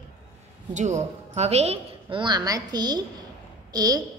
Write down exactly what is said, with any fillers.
જુઓ હવે હું આમાંથી એક